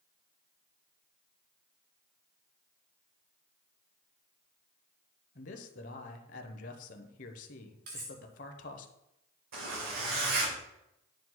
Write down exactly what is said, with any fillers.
And this that I, Adam Jeffson, here see, is but the far-tossed